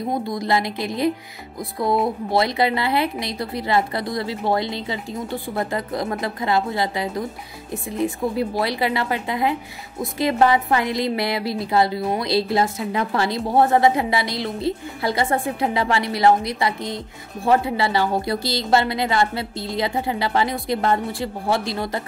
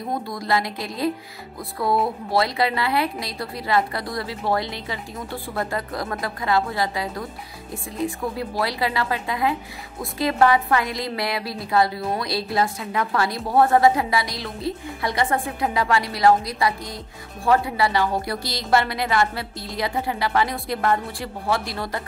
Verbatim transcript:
हूँ दूध लाने के लिए, उसको बॉईल करना है, नहीं तो फिर रात का दूध अभी बॉईल नहीं करती हूँ तो सुबह तक मतलब ख़राब हो जाता है दूध, इसलिए इसको भी बॉईल करना पड़ता है। उसके बाद फाइनली मैं अभी निकाल रही हूँ एक गिलास ठंडा पानी। बहुत ज़्यादा ठंडा नहीं लूँगी, हल्का सा सिर्फ ठंडा पानी मिलाऊँगी ताकि बहुत ठंडा ना हो, क्योंकि एक बार मैंने रात में पी लिया था ठंडा पानी, उसके बाद मुझे बहुत दिनों तक